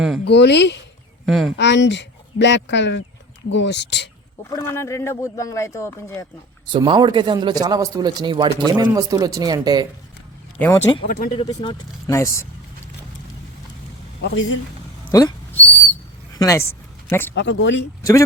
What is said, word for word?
Goli and black colour ghost. ఇప్పుడు మనం రెండో బూత్ బంగ్లా అయితే ఓపెన్ చేస్తున్నాం. సో మా వాడికైతే అందులో చాలా వస్తువులు వచ్చినాయి. వాడికి ఏమేమి వస్తువులు వచ్చినాయి అంటే ఏమొచ్చినాయి? ఒక ట్వంటీ రూపీస్ నోట్. నైస్. ఒక విజిల్. నైస్. నెక్స్ట్ ఒక గోలీ. చూపి.